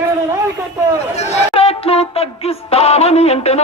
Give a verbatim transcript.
నాయకత్వం రేట్లు తగ్గిస్తామని అంటే